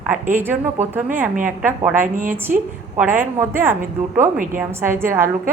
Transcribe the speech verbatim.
আর এই জন্য প্রথমে আমি একটা কড়াই নিয়েছি, কড়াইয়ের মধ্যে আমি দুটো মিডিয়াম সাইজের আলুকে